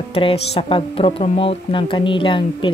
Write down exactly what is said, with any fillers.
tres sa pagpropromote ng kanilang